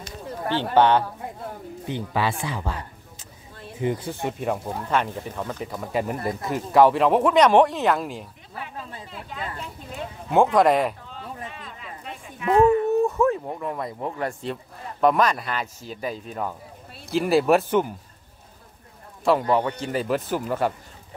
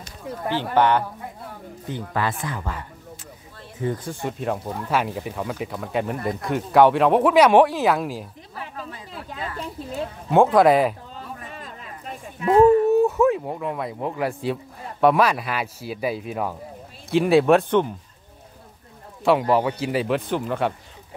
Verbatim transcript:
ปิ้งปลาปิ้งปลาเศร้าบาทถือสุดๆพี่น้องผมท่านี่ก็เป็นเขามันเป็นเขามันไก่เหมือนเดิมคือเก่าพี่น้องผมคุณแม่หมกอีหยังนี่หมกเท่าไรบู๊ยหมกน้องใหม่หมกละสิบประมาณห้าขีดได้พี่น้องกินได้เบิร์ดซุ่มต้องบอกว่ากินได้เบิร์ดซุ่มนะครับ